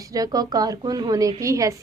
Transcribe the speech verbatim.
माशरे को कारकुन होने की हैसियत